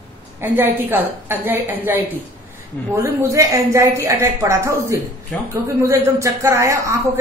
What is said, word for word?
Anxiety का anxiety बोले मुझे एंजाइटी अटैक पड़ा था उस दिन। क्यों? क्योंकि मुझे एकदम चक्कर आया, आंखों के